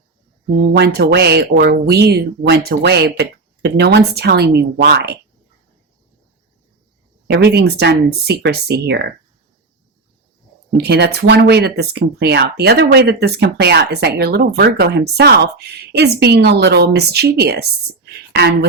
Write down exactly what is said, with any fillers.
went away, or we went away, but, but no one's telling me why. Everything's done in secrecy here. Okay, that's one way that this can play out. The other way that this can play out is that your little Virgo himself is being a little mischievous. And with